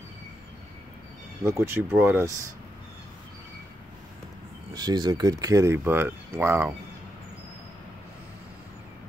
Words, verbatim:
Look what she brought us. She's a good kitty, but wow.